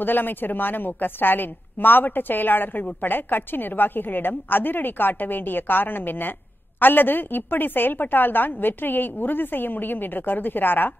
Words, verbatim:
முதலமைச்சருமான மு க ஸ்டாலின் மாவட்ட செயலாளர்கள் உட்பட கட்சி நிர்வாகிகளிடம் அதிரடி காட்ட வேண்டிய காரணம் என்ன? அல்லது இப்படி செயல்பட்டால்தான் வெற்றியை உறுதி செய்ய முடியும் என்று கருதுகிறாரா?